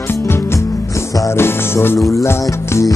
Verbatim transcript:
Θα ρίξω λουλάκι